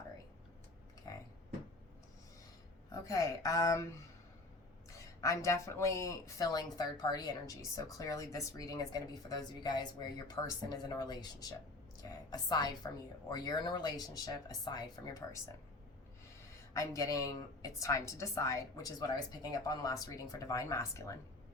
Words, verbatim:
pottery. Okay. Okay. Um, I'm definitely feeling third-party energy. So clearly this reading is going to be for those of you guys where your person is in a relationship, okay, aside from you, or you're in a relationship aside from your person. I'm getting, it's time to decide, which is what I was picking up on last reading for Divine Masculine.